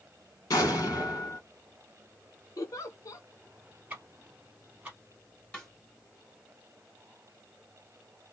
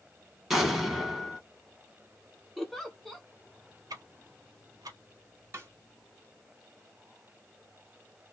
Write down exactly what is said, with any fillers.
(no speech)